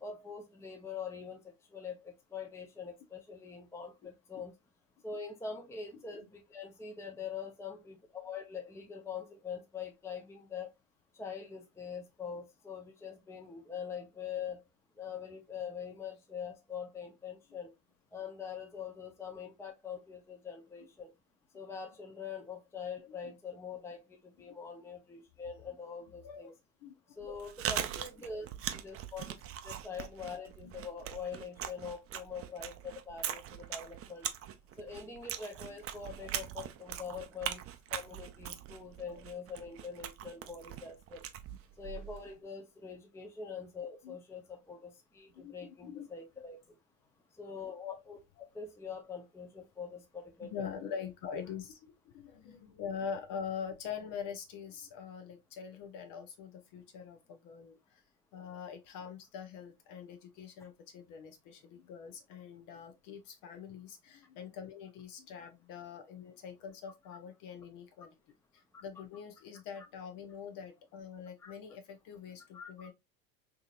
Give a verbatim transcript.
or forced labor or even sexual e- exploitation, especially in conflict zones. So, in some cases, we can see that there are some people avoid le- legal consequence by claiming that child is their spouse. So, which has been uh, like uh, uh, very uh, very much uh, has got the intention, and there is also some impact on future generation. So, where children of child rights are more likely to be malnutrition and all those things. So, to conclude this, we just want to say that child marriage is a vi- violation of human rights and a barrier to the development. So, ending it requires coordinated efforts from governments, communities, schools, N G Os, and international bodies as well. So, empowering girls through education and so- social support is key to breaking the cycle, I think. So, what, would, what is your conclusion for this particular Yeah, topic? like uh, it is. Yeah, uh, child marriage is uh, like childhood and also the future of a girl. Uh, it harms the health and education of a children, especially girls, and uh, keeps families and communities trapped uh, in cycles of poverty and inequality. The good news is that uh, we know that uh, like many effective ways to prevent